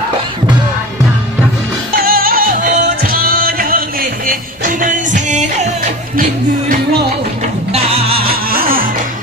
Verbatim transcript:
저녁에 우는 새는